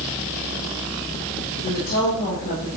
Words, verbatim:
with the telephone company